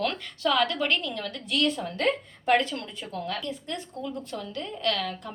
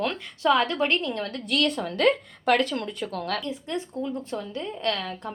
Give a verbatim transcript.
So அதுபடி நீங்கள் வந்து ஜிஎஸை வந்து படித்து முடிச்சுக்கோங்க. ஜிஎஸ்க்கு ஸ்கூல் புக்ஸை வந்து